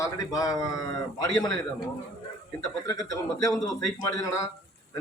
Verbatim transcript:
already ಬಾಡಿಗೆ ಮನೆ ಇದ್ದಾನು ಇಂಥ ಪತ್ರಕರ್ತ ಮೊದಲೇ ಒಂದು ಫೇಕ್ ಮಾಡಿದಣ